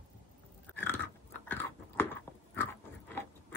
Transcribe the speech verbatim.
(no speech)